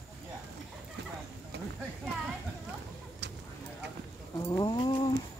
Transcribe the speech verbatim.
Oh.